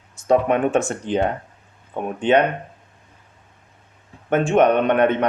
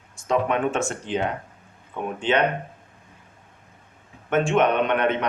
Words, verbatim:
stok menu tersedia, kemudian penjual menerima